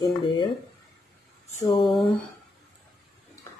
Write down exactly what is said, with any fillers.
in there. So